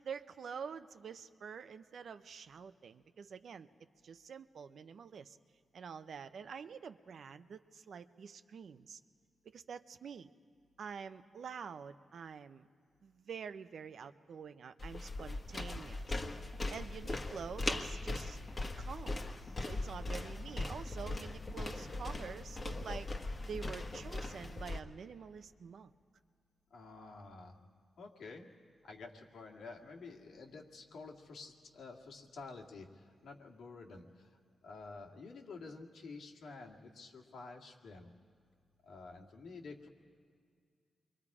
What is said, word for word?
Their clothes whisper instead of shouting because, again, it's just simple, minimalist, and all that. And I need a brand that slightly screams because that's me. I'm loud, I'm very, very outgoing, I- I'm spontaneous. And Uniqlo is just calm. So it's not really me. Also, Uniqlo's colors look like they were chosen by a minimalist monk. Ah, okay. I got your point. Uh, maybe uh, let's call it vers- uh, versatility, not a boredom. Uh, Uniqlo doesn't chase trend; it survives them. Uh, and for me, they